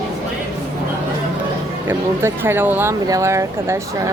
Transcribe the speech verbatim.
Ve burada Keloğlan bile var arkadaşlar.